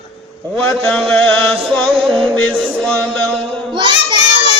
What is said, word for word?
وتواصوا بالصبر